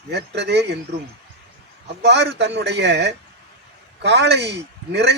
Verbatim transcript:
ஏற்றதே என்றும், அவ்வாறு தன்னுடைய காலை நிறை